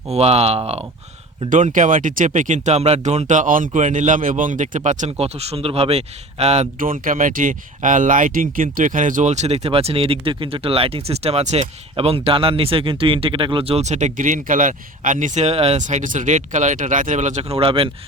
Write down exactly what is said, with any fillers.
Wow! Drone ক্যামেরাটি চেপে কিন্তু আমরা ড্রোনটা অন করে নিলাম এবং দেখতে পাচ্ছেন কত সুন্দরভাবে ড্রোন ক্যামেরাটি লাইটিং কিন্তু এখানে জ্বলছে। দেখতে পাচ্ছেন এদিক দিয়ে কিন্তু একটা লাইটিং সিস্টেম আছে এবং ডানার নিচে কিন্তু ইন্ডিকেটারগুলো জ্বলছে, এটা গ্রিন কালার আর নিচে সাইড হচ্ছে রেড কালার। এটা রাতের বেলা যখন উড়াবেন